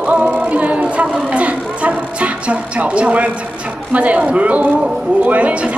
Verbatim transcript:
오면 차차차차차차 오면 차차 맞아요. 오면 차